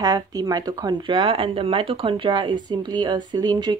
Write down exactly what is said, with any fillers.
have the mitochondria, and the mitochondria is simply a cylindrical